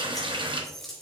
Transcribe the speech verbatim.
(no speech)